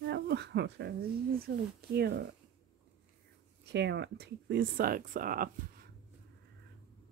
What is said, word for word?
I love her. She's really cute. Okay, I'm gonna take these socks off.